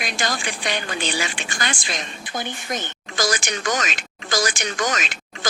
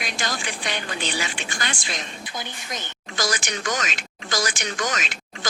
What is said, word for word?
Turned off the fan when they left the classroom. twenty-three. Bulletin board. Bulletin board.